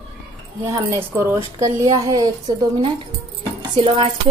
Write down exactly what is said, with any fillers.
ये हमने इसको रोस्ट कर लिया है एक से दो मिनट स्लो आंच पे।